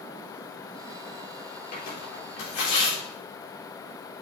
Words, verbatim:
(no speech)